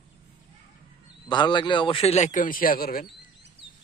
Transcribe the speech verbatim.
ভালো লাগলে অবশ্যই লাইক কমেন্ট শেয়ার করবেন।